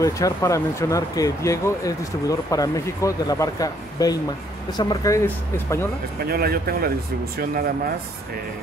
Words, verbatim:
Aprovechar para mencionar que Diego es distribuidor para México de la marca Beima. ¿Esa marca es española? Española, yo tengo la distribución nada más. Eh...